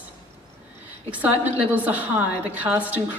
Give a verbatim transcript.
Excitement levels are high. The cast and crew